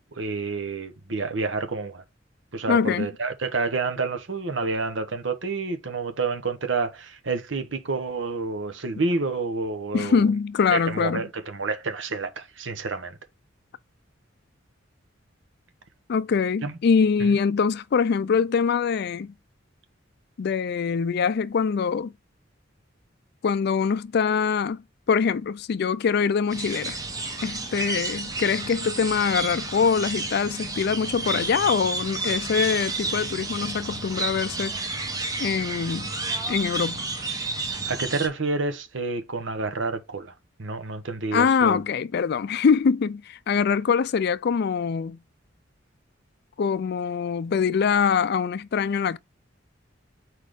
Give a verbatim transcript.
eh, via- viajar como mujer. Tú sabes, Ok. porque ca- ca- cada, quien anda en lo suyo, nadie anda atento a ti, tú no te vas a encontrar el típico silbido o- o que Claro, te claro. mole- que te moleste, no sé, en la calle, sinceramente. Ok. Ya. Y Ujú. entonces, por ejemplo, el tema de del viaje cuando, cuando uno está, por ejemplo, si yo quiero ir de mochilera, este, ¿crees que este tema de agarrar colas y tal se estila mucho por allá o n- ese tipo de turismo no se acostumbra a verse en, en Europa? ¿A qué te refieres eh, con agarrar cola? No, no entendí Ah, eso. ok, perdón. Agarrar cola sería como, como pedirle a, a un extraño en la calle.